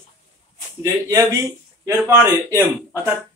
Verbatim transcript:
যে A B এর পারে এম, অর্থাৎ